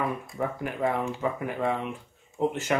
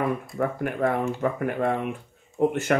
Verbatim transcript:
wrapping it round, wrapping it round, up the shank.